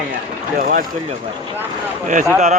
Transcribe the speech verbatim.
ધન્યવાદ. એ સીતારામ.